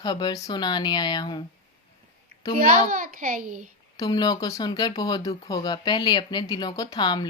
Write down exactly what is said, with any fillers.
खबर सुनाने आया हूँ। तुम लोग क्या बात है ये? तुम लोगों को सुनकर बहुत दुख होगा, पहले अपने दिलों को थाम लो।